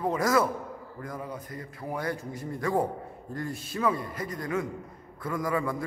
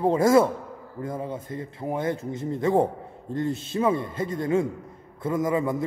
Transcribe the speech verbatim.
회복을 해서 우리나라가 세계 평화의 중심이 되고 인류 희망의 핵이 되는 그런 나라를 만들